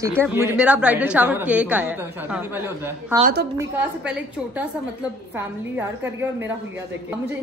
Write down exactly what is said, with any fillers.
ठीक है, मुझे मेरा ब्राइडल शावर केक आया है। हाँ, हाँ तो निकाह से पहले एक छोटा सा मतलब फैमिली यार करिए और मेरा हुलिया देखिए मुझे।